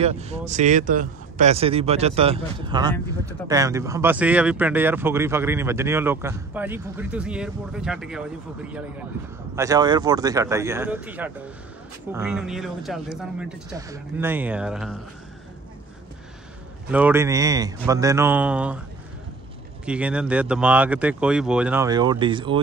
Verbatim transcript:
सेहत पैसे की बचत है ना टाइम की बस ये है भी पिंड यार फुकरी फकरी नहीं वजनी वो लोग भाजी फुकरी तुसीं एयरपोर्ट ते छड्ड के आओ जी फुकरी वाली गल अच्छा वो एयरपोर्ट ते छड्ड आई है उत्थे छड्ड आओ फुकरी नहीं ये लोग चलदे तुहानूं मिंट च चक लैणगे नहीं यार हाँ लोड़ ही नहीं बंदे नूं की कहंदे हुंदे दिमाग ते कोई बोझ ना होवे ओ डी